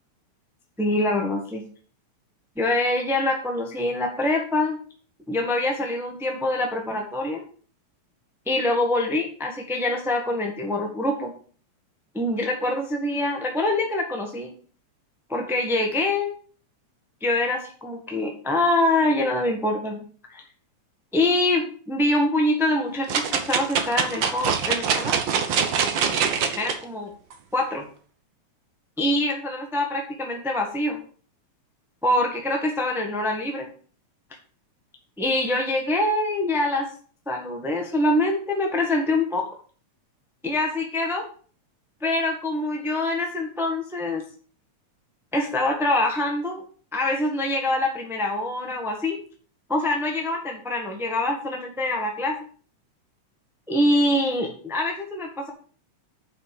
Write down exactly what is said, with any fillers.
Sí, la verdad, sí. Yo a ella la conocí en la prepa, yo me había salido un tiempo de la preparatoria y luego volví, así que ya no estaba con mi antiguo grupo. Y recuerdo ese día, recuerdo el día que la conocí, porque llegué, yo era así como que, ay, ya nada me importa. Y vi un puñito de muchachos que estaban sentadas en el salón, eran como cuatro, y el salón estaba prácticamente vacío, porque creo que estaban en hora libre. Y yo llegué, ya las saludé, solamente me presenté un poco, y así quedó. Pero como yo en ese entonces estaba trabajando, a veces no llegaba a la primera hora o así. O sea, no llegaba temprano, llegaba solamente a la clase. Y a veces se me pasaba